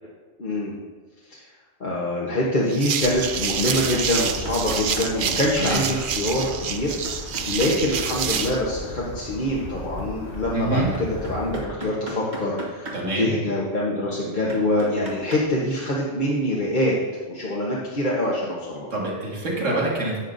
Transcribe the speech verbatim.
إمم. آآ الحتّة دي كانت مؤلمة جدًا وصعبة جدًا وما كانش عندي اختيار كتير، لكن الحمد لله بس أخدت سنين طبعًا لمّا بعد اهم. كده تبقى عندك اختيار تفكّر تمام. وتهدى وتعمل دراسة جدوى، يعني الحتّة دي ف خدت منّي رقات وشغلانات كتيرة أوي عشان أوصل لها. طَب الفكرة بقى كانت